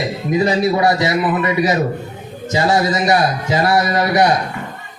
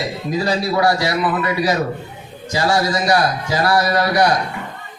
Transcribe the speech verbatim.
నిధులన్నీ కూడా జగన్మోహన్ రెడ్డి గారు చాలా విధంగా చాలా విధాలుగా